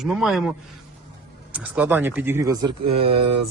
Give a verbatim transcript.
Ми маємо складання підігріву